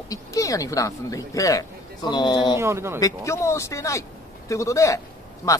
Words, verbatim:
一軒家に普段住んでいて、その別居もしてないということで、まあ